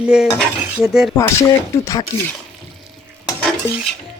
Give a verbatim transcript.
এদের পাশে একটু থাকি।